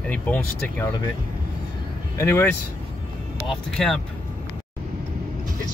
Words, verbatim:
any bones sticking out of it. Anyways, off to camp.